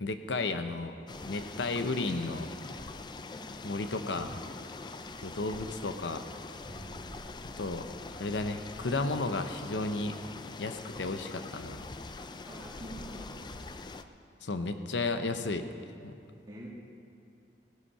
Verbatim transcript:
でっかいあの熱帯雨林の森とか動物とか、あとあれだね、果物が非常に安くて美味しかった。そう、めっちゃ安い。